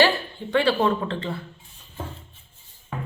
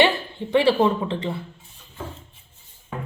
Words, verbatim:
இப்போ இதை கோடு போட்டுக்கலாம்.